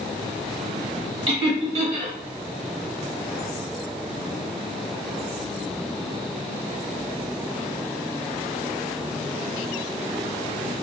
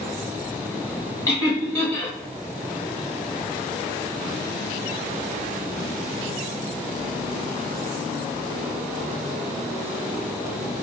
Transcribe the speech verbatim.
(no speech)